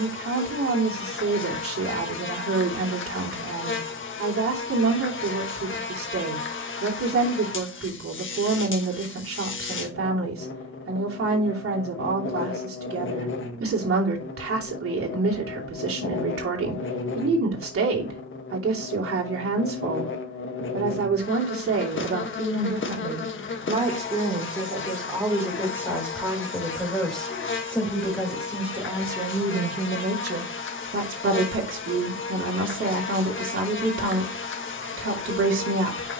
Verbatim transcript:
Recounting on Missus Sclater, she added in a hurried undertone to Annie, "I've asked a number of the workpeople to stay, representative workpeople, the foremen in the different shops and their families, and you'll find your friends of all classes together." Missus Munger tacitly admitted her position in retorting, "You needn't have stayed. I guess you'll have your hands full. But as I was going to say about feeling differently, my experience is that there's always a good-sized party for the perverse, simply because it seems to answer a need in human nature. That's Brother Peck's view, and I must say I found it decidedly tonic. It helped to brace me up.